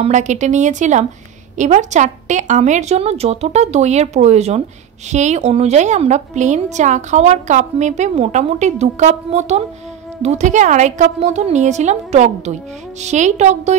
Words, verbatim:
আমরা কেটে নিয়েছিলাম। এবার চারটে আমের জন্য যতটা দইয়ের প্রয়োজন সেই অনুযায়ী আমরা প্লেন চা খাওয়ার কাপ মেপে মোটামুটি দু কাপ মতন, দু থেকে আড়াই কাপ মতন নিয়েছিলাম টক দই। সেই টক দই